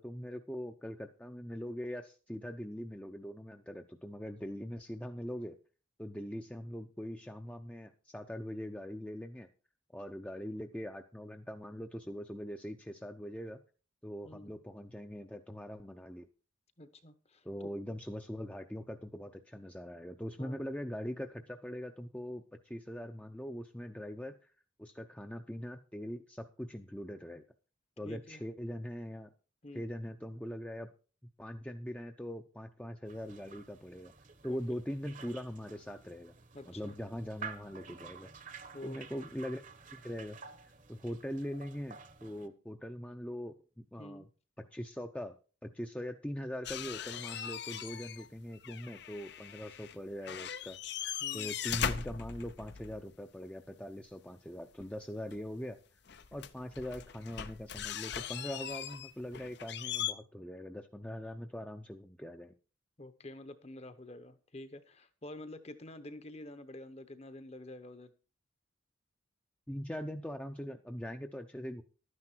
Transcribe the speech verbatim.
तुम मेरे को कलकत्ता में मिलोगे या सीधा दिल्ली मिलोगे, दोनों में अंतर है। तो तुम अगर दिल्ली में सीधा मिलोगे तो दिल्ली से हम लोग कोई शाम वाम में सात आठ बजे गाड़ी ले लेंगे, और गाड़ी लेके आठ नौ घंटा मान लो, तो सुबह सुबह जैसे ही छः सात बजेगा तो हम हम्म। लोग पहुंच जाएंगे इधर तुम्हारा मनाली। अच्छा। तो तो एकदम सुबह सुबह घाटियों का तुमको बहुत अच्छा नजारा आएगा। तो उसमें मेरे हाँ। को लग रहा है गाड़ी का खर्चा पड़ेगा तुमको पच्चीस हजार मान लो, उसमें ड्राइवर, उसका खाना पीना तेल सब कुछ इंक्लूडेड रहेगा। तो अगर ठीक है। छह जन है या छह हम्म। जन है तो हमको लग रहा है, अब पांच जन भी रहे तो पाँच पाँच हजार गाड़ी का पड़ेगा। तो वो ओके। दो तीन दिन पूरा हमारे साथ रहेगा, अच्छा। मतलब जहाँ जाना है वहाँ लेके जाएगा। तो मेरे को हम्म। लग रहा है ठीक रहेगा। तो होटल ले लेंगे, तो होटल मान लो हम्म। पच्चीस सौ का, पच्चीस सौ या तीन हजार का भी होटल मान लो, तो दो जन रुकेंगे एक रूम में तो पंद्रह सौ पड़ जाएगा उसका। तो हम्म। तीन दिन का मान लो पाँच हजार रुपये पड़ गया, पैंतालीस सौ, पाँच हजार, तो दस हजार ये हो गया। और पाँच हजार खाने वाने का समझ लो, तो पंद्रह हजार में मेरे को लग रहा है एक आदमी में बहुत हो जाएगा। दस पंद्रह हजार में तो आराम से घूम के आ जाएंगे। ओके, मतलब पंद्रह हो जाएगा, ठीक है। और मतलब कितना दिन के लिए जाना पड़ेगा, मतलब कितना दिन लग जाएगा उधर? तीन चार दिन तो आराम से जा- अब जाएंगे तो अच्छे से